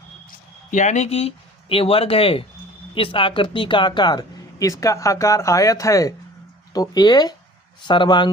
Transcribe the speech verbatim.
यानी कि ये वर्ग है, इस आकृति का आकार, इसका आकार आयत है, तो ये सर्वांग